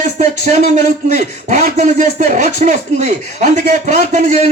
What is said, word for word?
చేస్తే క్షేమం కలుగుతుంది, ప్రార్థన చేస్తే రక్షణ వస్తుంది. అందుకే ప్రార్థన చేయండి.